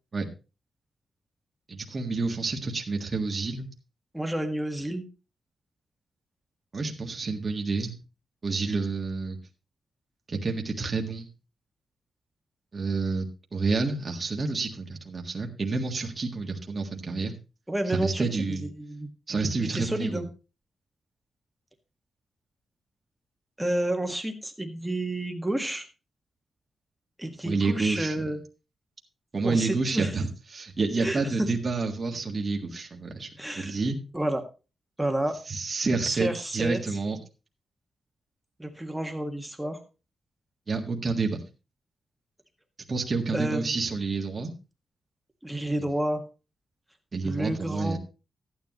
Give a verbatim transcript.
Ouais. Et du coup, en milieu offensif, toi, tu mettrais Ozil. Moi, j'aurais mis Ozil. Ouais, je pense que c'est une bonne idée. Ozil, euh, qui a quand même été très bon euh, au Real, à Arsenal aussi, quand il est retourné à Arsenal, et même en Turquie, quand il est retourné en fin de carrière. Ouais, même en Turquie, du... ça restait du très solide. Bon hein. euh, ensuite, ailier gauche. Ailier gauche. gauche. Euh... Pour moi, ailier gauche, il n'y a pas. Il n'y a, a pas de débat à avoir sur l'ailier gauche. Voilà, je vous le dis. Voilà. Voilà. C R sept, C R sept directement. Le plus grand joueur de l'histoire. Il n'y a aucun débat. Je pense qu'il n'y a aucun euh, débat aussi sur l'ailier droit. L'ailier droit. L'ailier droit, pour grand, moi,